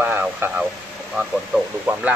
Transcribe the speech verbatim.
เปล่าข่าวตอนฝนตกดูความ